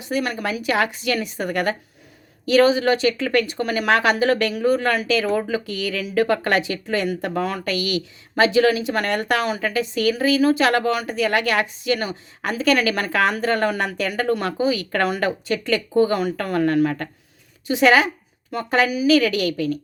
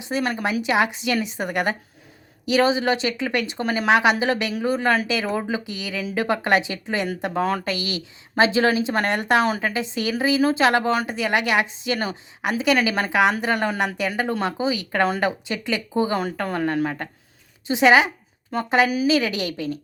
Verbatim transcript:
వస్తుంది, మనకి మంచి ఆక్సిజన్ ఇస్తుంది కదా. ఈ రోజుల్లో చెట్లు పెంచుకోమని, మాకు అందులో బెంగళూరులో అంటే రోడ్లకి రెండు పక్కల చెట్లు ఎంత బాగుంటాయి. మధ్యలో నుంచి మనం వెళ్తూ ఉంటుంటే సీనరీను చాలా బాగుంటుంది, అలాగే ఆక్సిజన్. అందుకేనండి మనకు ఆంధ్రాలో ఉన్నంత ఎండలు మాకు ఇక్కడ ఉండవు, చెట్లు ఎక్కువగా ఉండటం వలన అనమాట. చూసారా మొక్కలన్నీ రెడీ అయిపోయినాయి.